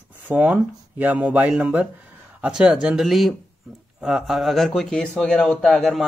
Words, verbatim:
Phone या mobile number. अच्छा generally अगर कोई केस वगैरह होता है, अगर